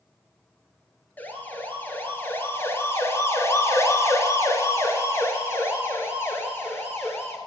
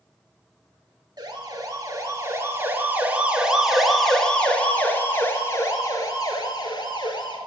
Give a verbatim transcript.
(no speech)